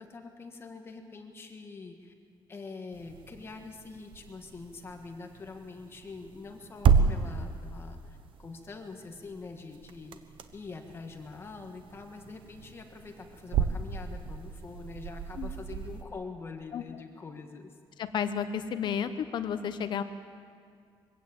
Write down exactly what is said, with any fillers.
eu tava pensando em de repente é, criar esse ritmo, assim, sabe, naturalmente, não só pela, pela constância, assim, né, de, de ir atrás de uma aula e tal, mas de repente aproveitar para fazer uma caminhada quando for, né, já acaba fazendo um combo ali, né, de coisas. Já faz o aquecimento e quando você chegar